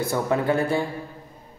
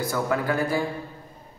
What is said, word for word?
इसे ओपन कर लेते हैं।